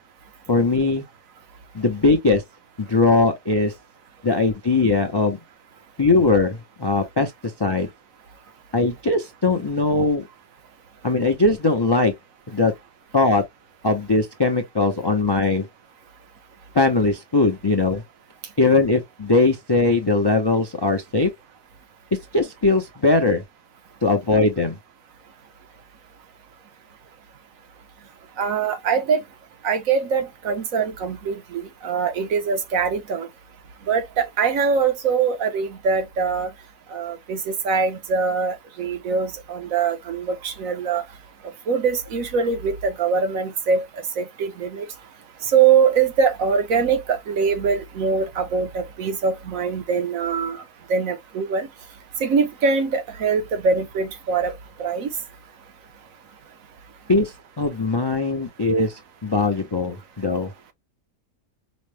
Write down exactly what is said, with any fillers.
For me, the biggest draw is the idea of fewer uh, pesticides. I just don't know. I mean, I just don't like the thought of these chemicals on my family's food, you know. Even if they say the levels are safe, it just feels better to avoid them. Uh, I that I get that concern completely. Uh, it is a scary thought, but I have also uh, read that uh, uh, pesticides uh, reduce on the conventional uh, uh, food is usually with the government safe, uh, safety limits. So, is the organic label more about a peace of mind than uh, than a proven significant health benefit for a price? Peace of mind is valuable, though.